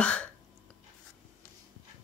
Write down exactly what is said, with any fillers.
(no speech)